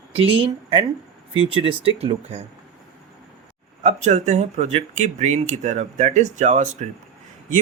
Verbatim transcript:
Clean and futuristic look है। अब चलते हैं प्रोजेक्ट के ब्रेन की तरफ, दैट इज़ जावास्क्रिप्ट। ये